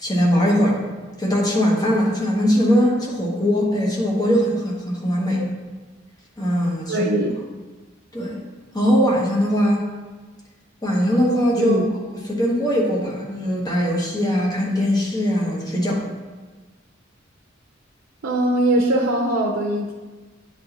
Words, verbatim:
起来玩一会儿，就到吃晚饭了。吃晚饭吃什么？吃火锅，哎，吃火锅就很很很很完美。嗯，可以。对。然后晚上的话，晚上的话就随便过一过吧，就是打游戏啊，看电视呀、然后就睡觉。嗯，也是好好的一